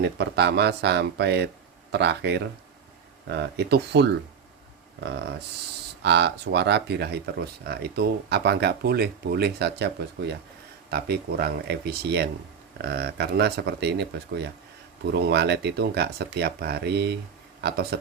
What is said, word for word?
menit pertama sampai terakhir nah, itu full uh, suara birahi terus. Nah, itu apa nggak boleh? Boleh saja bosku ya, tapi kurang efisien. Nah, karena seperti ini bosku ya, burung walet itu nggak setiap hari atau setiap